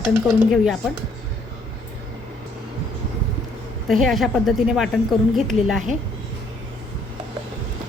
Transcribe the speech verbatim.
वाटण करून घेऊया आपण. तर हे अशा पद्धतीने वाटण करून घेतलेलं आहे.